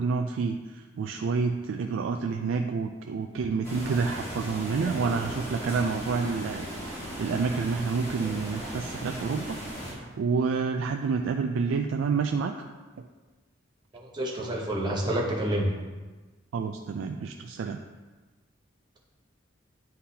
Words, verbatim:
نقعد فيه وشوية الإجراءات اللي هناك وك وكلمتين كده يحفظهم لنا، وأنا هاشوف لك أنا موضوع ال الأماكن اللي إحنا ممكن نتفسح فيها في أوروبا، ولحد ما نتقابل بالليل. تمام ماشي معاك؟ خلاص قشطة زي الفل، هستناك تكلمني. خلاص تمام قشطة، سلام.